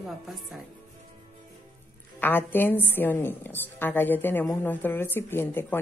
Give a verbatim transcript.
va a pasar. Atención, niños. Acá ya tenemos nuestro recipiente con